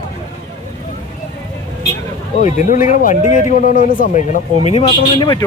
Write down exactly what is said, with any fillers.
ഓ ഇതിൻ്റെ ഉള്ളിൽ വണ്ടി കയറ്റി കൊണ്ടുപോകണവന് സമ്മതിക്കണം. ഒമിനി മാത്രം തന്നെ പറ്റും.